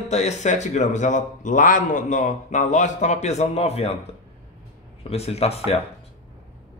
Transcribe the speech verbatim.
e sete gramas. Ela lá no, no, na loja estava pesando noventa. Deixa eu ver se ele está certo.